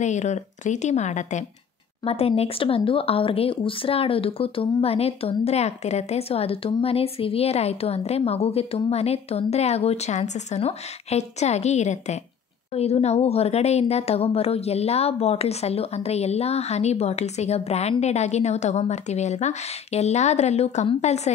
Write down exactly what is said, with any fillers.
ಇರೋ ರೀತಿ ಮಾಡುತ್ತೆ. ಮತ್ತು ನೆಕ್ಸ್ಟ್ ಬಂದು ಅವ್ರಿಗೆ ಉಸಿರಾಡೋದಕ್ಕೂ ತುಂಬಾ ತೊಂದರೆ ಆಗ್ತಿರತ್ತೆ. ಸೊ ಅದು ತುಂಬಾ ಸಿವಿಯರ್ ಆಯಿತು ಅಂದರೆ ಮಗುಗೆ ತುಂಬಾ ತೊಂದರೆ ಆಗೋ ಚಾನ್ಸಸ್ಸನ್ನು ಹೆಚ್ಚಾಗಿ ಇರುತ್ತೆ. ಇದು ನಾವು ಹೊರಗಡೆಯಿಂದ ತೊಗೊಂಬರೋ ಎಲ್ಲ ಬಾಟಲ್ಸಲ್ಲೂ ಅಂದರೆ ಎಲ್ಲ ಹನಿ ಬಾಟಲ್ಸ್ ಈಗ ಬ್ರ್ಯಾಂಡೆಡ್ ಆಗಿ ನಾವು ತೊಗೊಂಬರ್ತೀವಿ ಅಲ್ವಾ, ಎಲ್ಲದರಲ್ಲೂ ಕಂಪಲ್ಸರಿ